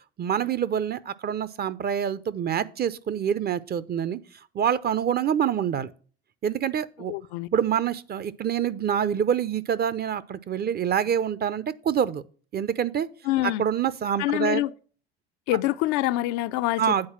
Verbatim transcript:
మన విలువల్ని అక్కడున్న సాంప్రదాయాలతో మ్యాచ్ చేసుకొని ఏది మ్యాచ్ అవుతుందని వాళ్ళకి అనుగుణంగా మనం ఉండాలి. ఎందుకంటే ఒ నిజంగానే. ఇప్పుడు మన ఇష్టం ఇక్కడ నేను నా విలువలు ఇయి కదా! నేను అక్కడికి వెళ్లి ఇలాగే ఉంటానంటే కుదరదు. ఎందుకంటే హ్మ్. అక్కడున్న ఎప్పుడన్నా సాంప్రదాయం మీరు అక్ ఎదుర్కున్నారా మరిలాగా వాళ్ళు ఆ! చెప్